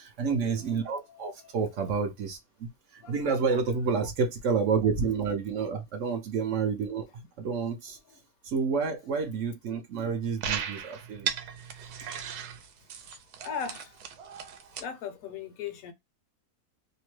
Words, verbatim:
I think there is a lot of talk about this. I think that's why a lot of people are skeptical about getting married. You know, I I don't want to get married. You know, I don't want. So why why do you think marriages these days are failing? Ah, lack of communication.